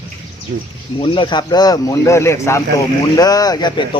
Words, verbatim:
หมุนนะครับเด้อหมุนเด้อเลขสามตัวหมุนเด้ออย่าเป็นตัว